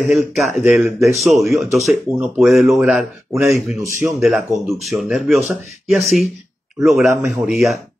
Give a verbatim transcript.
del, del, del sodio, entonces uno puede lograr una disminución de la conducción nerviosa y así lograr mejoría